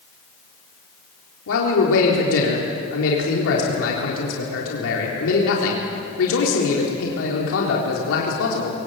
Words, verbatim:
While we were waiting for dinner, I made a clean breast of my acquaintance with Ayrton Larry, admitting nothing, rejoicing even to paint my own conduct as black as possible.